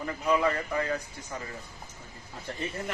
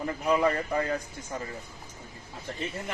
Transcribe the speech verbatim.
অনেক ভালো লাগে, তাই আসছি স্যারের কাছে। আচ্ছা, এইখানে